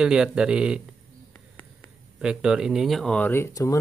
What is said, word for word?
lihat dari backdoor ininya ori, cuman